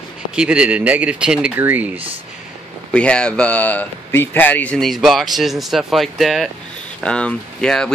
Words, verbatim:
Keep it at a negative ten degrees. We have uh, beef patties in these boxes and stuff like that. Um, yeah. We